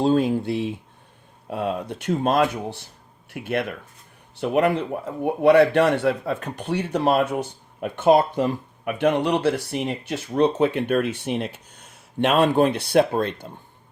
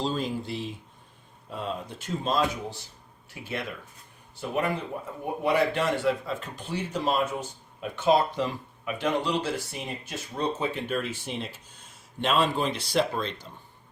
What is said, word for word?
gluing the uh, the two modules together. So what I'm what I've done is I've, I've completed the modules, I've caulked them, I've done a little bit of scenic, just real quick and dirty scenic. Now I'm going to separate them.